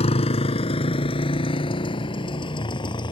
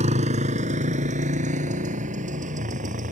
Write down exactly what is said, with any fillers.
(no speech)